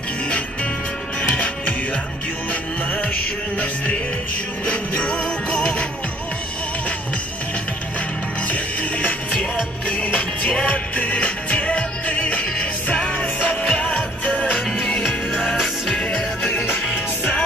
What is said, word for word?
И ангелы наши навстречу друг другу. Где ты, где ты, где ты, где ты? За закатами рассветы.